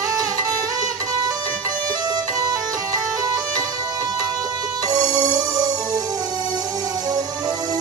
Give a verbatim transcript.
(no speech)